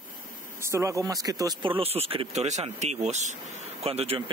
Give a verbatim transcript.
Esto lo hago más que todo es por los suscriptores antiguos. Cuando yo empecé